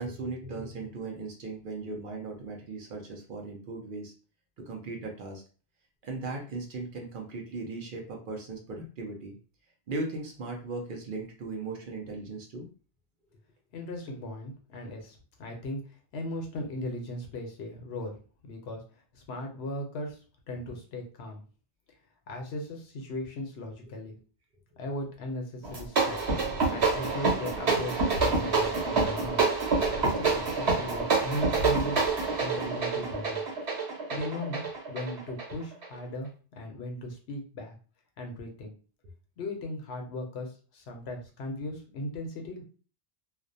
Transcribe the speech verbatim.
and soon it turns into an instinct when your mind automatically searches for improved ways to complete a task. And that instinct can completely reshape a person's productivity. Do you think smart work is linked to emotional intelligence too? Interesting point, and yes, I think emotional intelligence plays a role because smart workers tend to stay calm, assess situations logically, avoid unnecessary stress, and adjust their approach according to the They know when to push harder and when to speak back and rethink. Do you think hard workers sometimes confuse intensity?